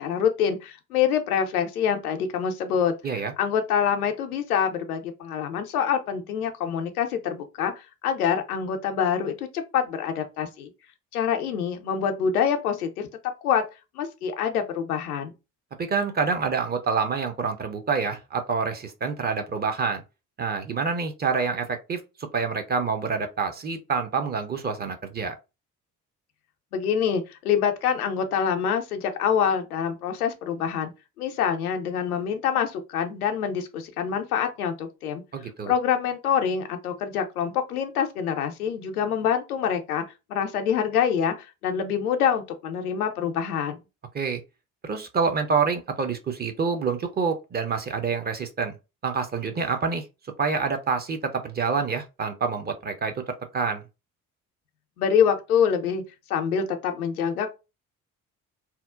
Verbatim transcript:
secara rutin, mirip refleksi yang tadi kamu sebut. Iya ya. Anggota lama itu bisa berbagi pengalaman soal pentingnya komunikasi terbuka agar anggota baru itu cepat beradaptasi. Cara ini membuat budaya positif tetap kuat meski ada perubahan. Tapi kan kadang ada anggota lama yang kurang terbuka ya, atau resisten terhadap perubahan. Nah, gimana nih cara yang efektif supaya mereka mau beradaptasi tanpa mengganggu suasana kerja? Begini, libatkan anggota lama sejak awal dalam proses perubahan, misalnya dengan meminta masukan dan mendiskusikan manfaatnya untuk tim. Oh gitu. Program mentoring atau kerja kelompok lintas generasi juga membantu mereka merasa dihargai ya dan lebih mudah untuk menerima perubahan. Oke, terus kalau mentoring atau diskusi itu belum cukup dan masih ada yang resisten, langkah selanjutnya apa nih supaya adaptasi tetap berjalan ya tanpa membuat mereka itu tertekan? Beri waktu lebih sambil tetap menjaga